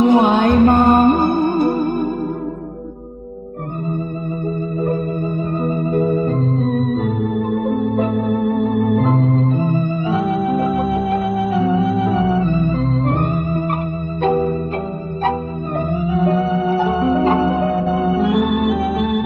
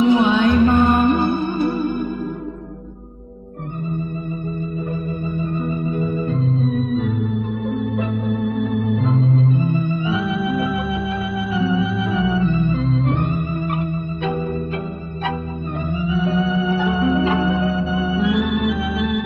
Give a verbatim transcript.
hoài mong.